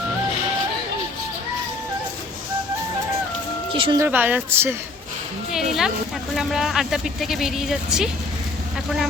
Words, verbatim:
কি সুন্দর বাজাচ্ছে। খেয়ে নিলাম, এখন আমরা আদ্যাপীঠ থেকে বেরিয়ে যাচ্ছি। এখন